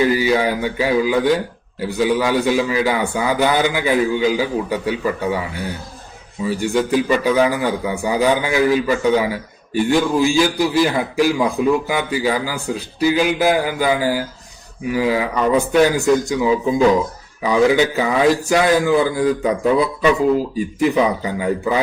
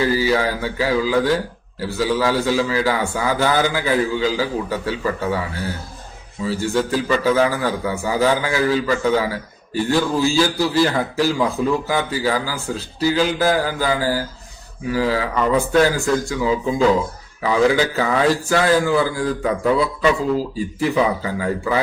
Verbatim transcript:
ചെയ്യുക എന്നൊക്കെ ഉള്ളത് നബി സല്ലല്ലാഹു അലൈഹി വസല്ലമയുടെ അസാധാരണ കഴിവുകളുടെ കൂട്ടത്തിൽപ്പെട്ടതാണ്, മുഅ്ജിസത്തിൽപ്പെട്ടതാണ് എന്നർത്ഥം. അസാധാരണ കഴിവിൽപ്പെട്ടതാണ്. ഇത് റുയ്യത്തു ഫി ഹഖിൽ മഖ്ലൂഖാത്തി, കാരണം സൃഷ്ടികളുടെ എന്താണ് അവസ്ഥ അനുസരിച്ച് നോക്കുമ്പോ അവരുടെ കാഴ്ച എന്ന് പറഞ്ഞത് തതവഖഫു ഇത്തിഫാഖൻ, അഭിപ്രായ